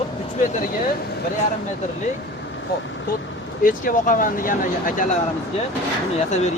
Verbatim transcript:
uch metrga bir yarim metrlik echki boqaman degan akalarimizga buni yasab